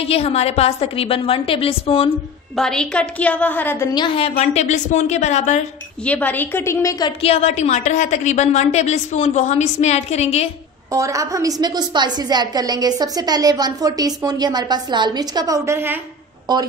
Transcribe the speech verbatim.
ये हमारे पास तकरीबन वन टेबल स्पून बारीक कट किया हुआ हरा धनिया है, वन टेबल स्पून के बराबर। ये बारीक कटिंग में कट किया हुआ टमाटर है तकरीबन वन टेबल स्पून, वो हम इसमें ऐड करेंगे। और अब हम इसमें कुछ स्पाइसेस ऐड कर लेंगे। सबसे पहले वन फोर टी स्पून ये हमारे पास लाल मिर्च का पाउडर है, और